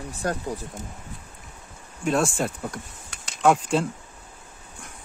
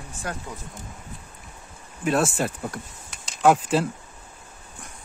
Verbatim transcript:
Sert olacak ama. Biraz sert bakın. Hafiften